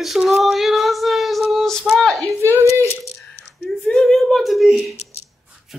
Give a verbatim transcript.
It's a little, you know what I'm saying? It's a little spot. You feel me? You feel me? I'm about to be.